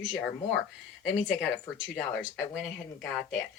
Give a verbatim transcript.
usually are more. That means I got it for two dollars. I went ahead and got that.